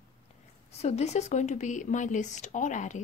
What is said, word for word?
So this is going to be my list or array